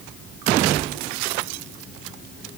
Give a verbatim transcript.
(no speech)